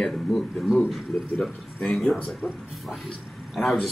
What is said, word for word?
Yeah, the move, the move lifted up the thing. Yep. I was like, what the fuck is that? And I was just